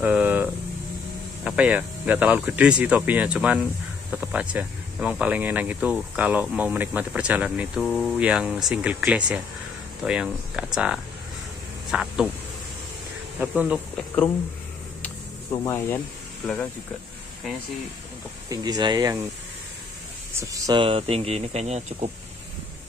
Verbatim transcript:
eh, apa ya, nggak terlalu gede sih topinya, cuman tetap aja emang paling enak itu kalau mau menikmati perjalanan itu yang single glass ya, atau yang kaca satu. Tapi untuk ekrum lumayan, belakang juga kayaknya sih untuk tinggi saya yang setinggi ini kayaknya cukup